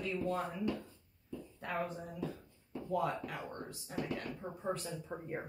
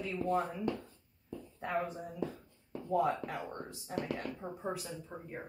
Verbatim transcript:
thirty-one thousand watt hours, and again, per person per year.